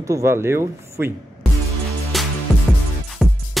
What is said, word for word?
Valeu, fui!